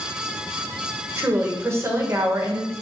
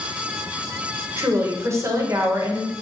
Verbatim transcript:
truly, priscilla gower. and